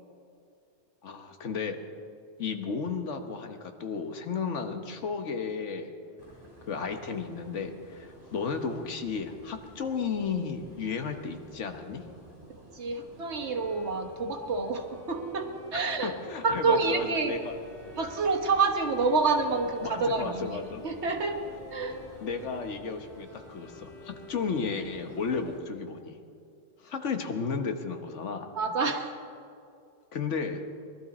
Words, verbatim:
아, 근데 이 모은다고 하니까 또 생각나는 추억의 그 아이템이 있는데, 너네도 혹시 학종이 유행할 때 있지 않았니? 그치, 학종이로 막 도박도 하고. 아니, 학종이 맞아, 맞아. 내가, 이렇게 박수로 쳐가지고 넘어가는 만큼 맞아, 가져가는 맞아, 거지. 맞아. 내가 얘기하고 싶은 게 딱 그거였어. 학종이의 원래 목적이 뭐니? 학을 적는 데 쓰는 거잖아. 맞아. 근데